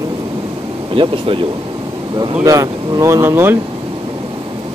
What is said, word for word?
Понятно, что я делаю? Да, ноль на ноль.